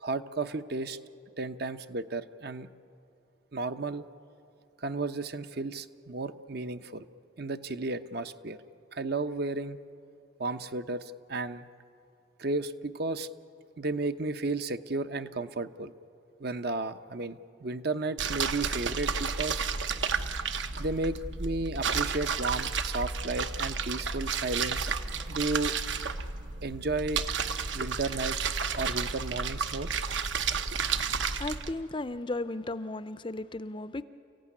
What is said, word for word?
Hot coffee tastes ten times better, and normal conversation feels more meaningful in the chilly atmosphere. I love wearing warm sweaters and crepes because they make me feel secure and comfortable. When the I mean winter nights may be favorite because they make me appreciate warm, soft light and peaceful silence. Do you enjoy winter nights or winter mornings more? I think I enjoy winter mornings a little more